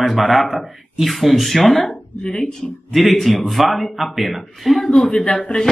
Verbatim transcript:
mais barata e funciona direitinho. Direitinho, vale a pena. Uma dúvida pra gente